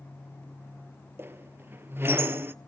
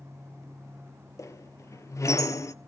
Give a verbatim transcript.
(no speech)